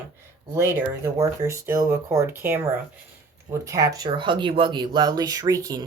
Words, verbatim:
Later, the worker's still record camera would capture Huggy Wuggy loudly shrieking